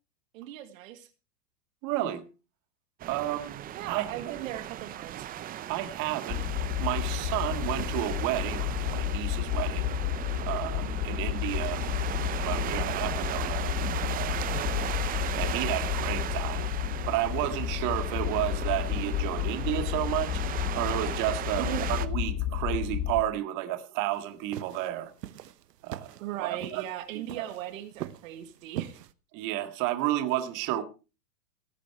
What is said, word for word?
India's nice. Really? Um, Yeah, I, I've been there a couple times. I haven't. My son went to a wedding, my niece's wedding, um, in India about a year and a half ago now. And he had a great time. But I wasn't sure if it was that he enjoyed India so much, or it was just a one week crazy party with like a thousand people there. Uh, Right, well, yeah. India weddings are crazy. yeah, so I really wasn't sure